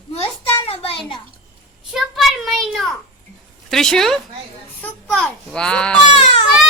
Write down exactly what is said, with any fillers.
મસ્તાનો મહિનો. સુપર મહિનો. ત્રિશુ સુપર. વાહ.